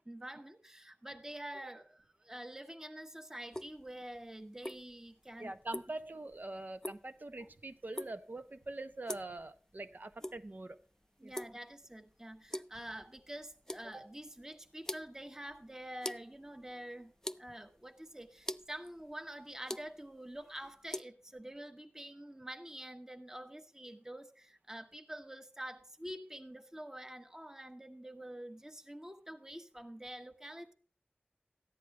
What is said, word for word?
environment, but they are uh, living in a society where they can. Yeah, compared to uh, compared to rich people, uh, poor people is uh, like affected more. Yeah. Yeah, that is it. Yeah, uh, because uh, these rich people, they have their, you know, their uh, what to say, some one or the other to look after it. So they will be paying money, and then obviously those uh, people will start sweeping the floor and all, and then they will just remove the waste from their locality.